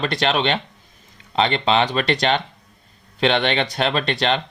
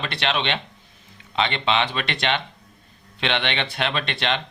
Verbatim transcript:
बटे चार हो गया, आगे पाँच बटे चार, फिर आ जाएगा छः बटे चार,